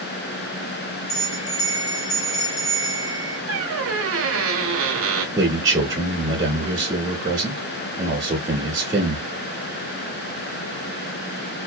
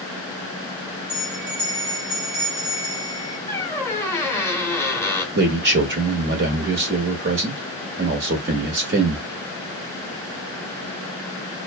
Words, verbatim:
Lady Chiltern and Madame Goesler were present, and also Phineas Finn.